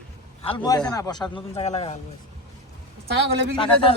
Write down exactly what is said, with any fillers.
হাল বয়ছে না বসার নতুন জায়গা লাগা হাল বয়ছে টাকা বলে বিক্রি করে